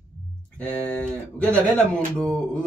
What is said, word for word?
Eh ugenda benda mundu